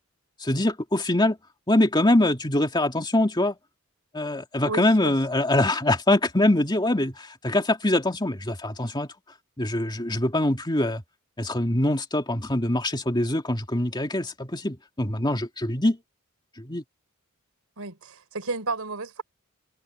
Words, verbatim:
Se dire qu'au final: «Ouais, mais quand même, heu, tu devrais faire attention», tu vois? Heu, elle va quand Oui, même, oui. heu, à la à la à la fin quand même me dire: «Ouais, mais tu as qu'à faire plus attention», mais je dois faire attention à tout. Je je je peux pas non plus, heu, être non-stop en train de marcher sur des œufs quand je communique avec elle, c'est pas possible. Donc maintenant je je lui dis, je lui dis. Oui, c'est qu'il y a une part de mauvaise foi